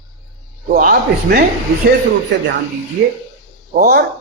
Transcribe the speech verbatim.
तो आप इसमें विशेष रूप से ध्यान दीजिए और